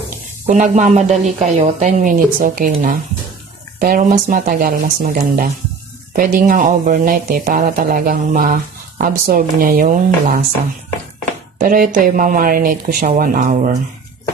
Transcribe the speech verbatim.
Kung nagmamadali kayo, ten minutes okay na. Pero mas matagal, mas maganda. Pwede nga overnight eh, para talagang ma-absorb niya yung lasa. Pero ito, i-marinate ko siya one hour.